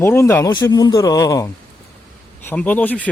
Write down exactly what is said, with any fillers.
모르는데 안 오신 분들은 한번 오십시오.